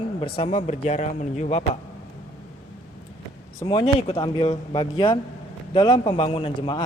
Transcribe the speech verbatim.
bersama berziarah menuju Bapa. Semuanya ikut ambil bagian dalam pembangunan jemaat.